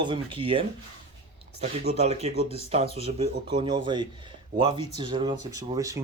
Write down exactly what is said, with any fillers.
nowym kijem z takiego dalekiego dystansu, żeby o koniowej ławicy żerującej przy powierzchni